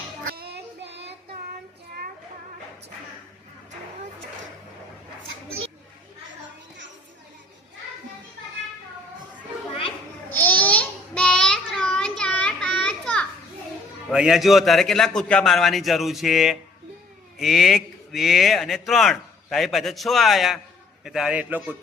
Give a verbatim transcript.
અહીંયા જો તારે કેટલા કૂદકા મારવાની જરૂર છે? એક, બે અને ત્રણ. તારી પાસે છ આયા. તારે એટલો કૂદકા